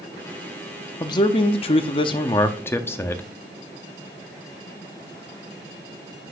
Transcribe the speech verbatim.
Observing the truth of this remark, Tip said.